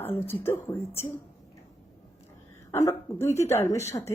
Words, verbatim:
আলোচিত হয়েছে। আমরা দুইটি টার্মের সাথে